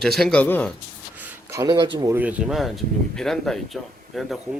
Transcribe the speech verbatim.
제 생각은 가능할지 모르겠지만 지금 여기 베란다 있죠? 베란다 공